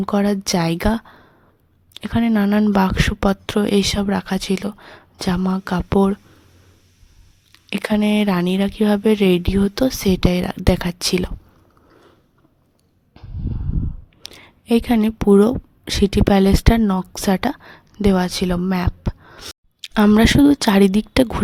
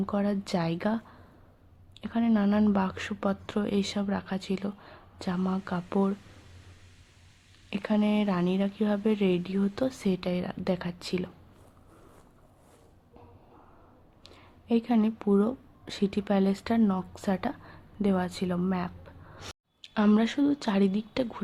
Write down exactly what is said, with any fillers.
করার জায়গা। এখানে নানান বাক্সপত্র এইসব রাখা ছিল, জামা কাপড়। এখানে রানীরা কীভাবে রেডি হতো সেটাই দেখাচ্ছিল। এখানে পুরো সিটি প্যালেসটার নকশাটা দেওয়া ছিল, ম্যাপ। আমরা শুধু চারিদিকটা ঘুরে